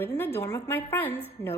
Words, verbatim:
live in the dorm with my friends, no